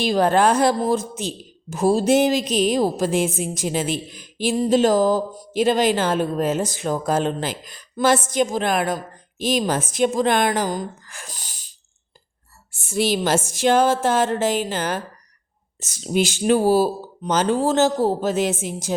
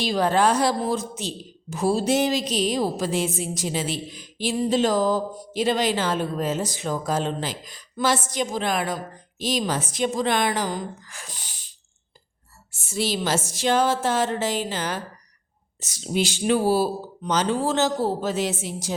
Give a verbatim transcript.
ఈ వరాహమూర్తి భూదేవికి ఉపదేశించినది. ఇందులో ఇరవై నాలుగు వేల శ్లోకాలున్నాయి. మత్స్యపురాణం. ఈ మత్స్యపురాణం శ్రీ మత్స్యావతారుడైన విష్ణువు మనువునకు ఉపదేశించ